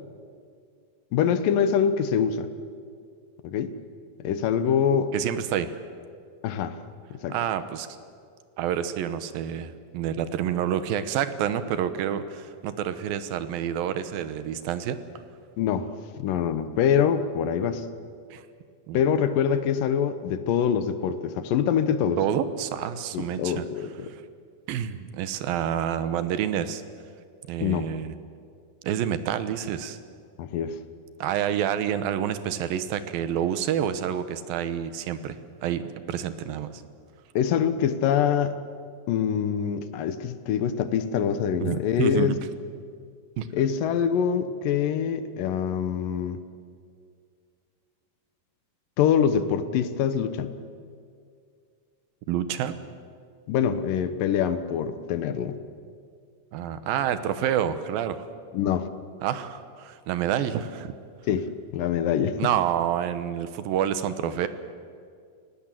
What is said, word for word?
Bueno, es que no es algo que se usa, ¿ok? Es algo... Que siempre está ahí. Ajá, exacto. Ah, pues, a ver, es que yo no sé de la terminología exacta, ¿no? Pero creo, ¿no te refieres al medidor ese de distancia? No, no, no, no, pero por ahí vas. Pero recuerda que es algo de todos los deportes, absolutamente todos. ¿Todo? Ah, su mecha. Todos. Es ah, banderines. No, Eh, es de metal, dices. así es. ¿Hay, hay alguien, algún especialista que lo use o es algo que está ahí siempre, ahí presente nada más? Es algo que está... mm, ah, es que si te digo esta pista lo vas a adivinar. Es, es algo que am, todos los deportistas luchan. ¿Lucha? Bueno, eh, pelean por tenerlo. Ah, ah, el trofeo, claro. No, Ah, la medalla. sí, la medalla. No, en el fútbol es un trofeo.